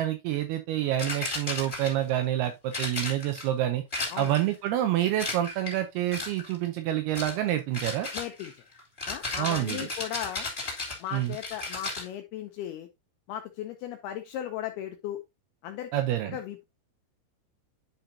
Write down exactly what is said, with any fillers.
దానికి ఏదైతే ఈ యానిమేషన్ రూపైనా గాని, లేకపోతే ఈ ఇమేజెస్‌లో గాని, అవునండి. అవన్నీ కూడా మీరే సొంతంగా చేసి చూపించగలిగేలాగా నేర్పించారా? నేర్పించారు. ఆ! అవన్నీ బావుంది. కూడా మా హ్మ్. చేత మాకు నేర్పించి, మాకు చిన్న చిన్న పరీక్షలు గూడా పెడుతూ, అందరికి చక్కగా అదేనండి. వి